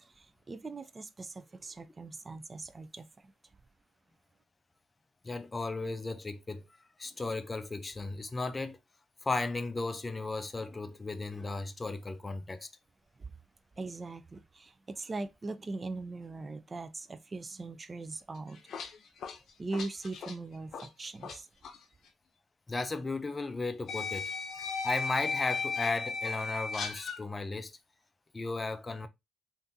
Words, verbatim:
even if the specific circumstances are different. That always the trick with historical fiction, is not it? Finding those universal truths within the historical context. Exactly. It's like looking in a mirror that's a few centuries old. You see familiar reflections. That's a beautiful way to put it. I might have to add Eleanor once to my list. You have convinced